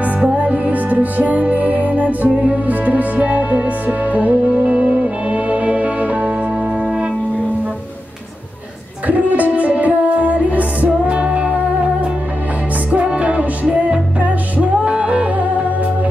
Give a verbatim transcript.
Спали с друзьями, надеюсь, друзья до сих пор. Крутится колесо, сколько уж лет прошло.